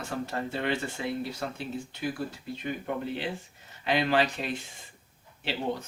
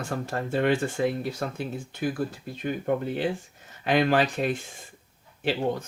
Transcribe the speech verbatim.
sometimes. There is a saying, if something is too good to be true, it probably is. And in my case, it was.